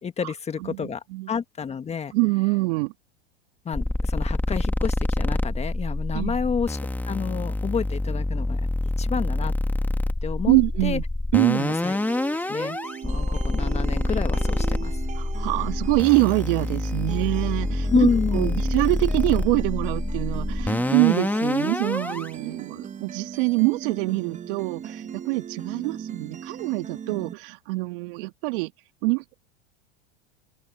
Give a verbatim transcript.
いたあ、りするうことがあん。ったのでうんうん。ま、そのはっかい引っ越してきた中で、いや、もう名ええ。前をおしあの、覚えていただくのが一番だなって思って、うんうん。でも最近ですね、うん、ここななねんくらいはそうしてます。はあ、すごいいいアイデアですね。うなんかこう、ビん。ジュアル的に覚えてもらうっていうのはいいですよね。その、あの、実際に文字で見ると、やっぱり違いますもんね。海外だと、あの、やっぱり、おに